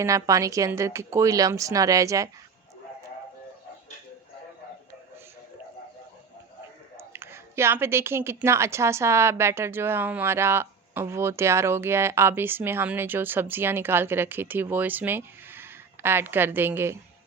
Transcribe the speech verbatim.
ना पानी के अंदर की कोई लम्स ना रह जाए। यहाँ पे देखें कितना अच्छा सा बैटर जो है हमारा वो तैयार हो गया है। अब इसमें हमने जो सब्जियाँ निकाल के रखी थी वो इसमें ऐड कर देंगे।